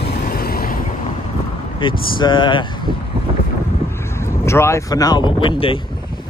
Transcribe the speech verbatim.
It's uh, dry for now, but windy.